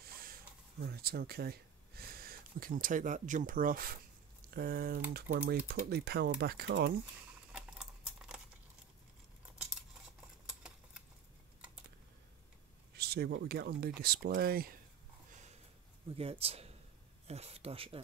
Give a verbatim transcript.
Right, okay. We can take that jumper off, and when we put the power back on, just see what we get on the display. We get F X.